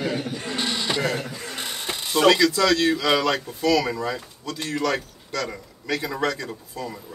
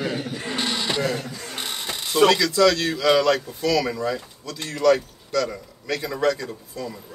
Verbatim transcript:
So, so we can tell you, uh, like performing, right? What do you like better, making a record or performing?